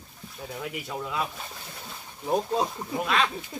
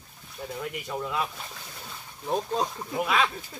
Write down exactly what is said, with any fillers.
Đây được nó dây xù được không? Luộc luôn. Luộc hả?